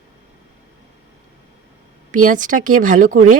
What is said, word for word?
পেঁয়াজটাকে ভালো করে